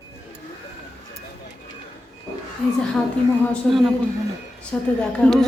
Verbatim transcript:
এই যে হাতি মহাশয়ের সাথে দেখা হলো।